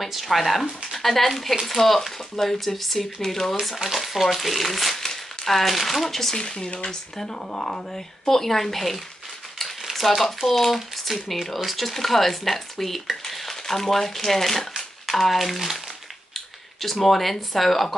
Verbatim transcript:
wait to try them. And then picked up loads of super noodles. I got four of these. Um, how much are super noodles? They're not a lot, are they? forty-nine p. So I got four super noodles just because next week I'm working um, just morning, so I've got